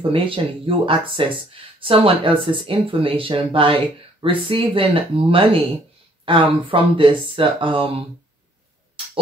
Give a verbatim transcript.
information. You access someone else's information by receiving money um, from this uh, um,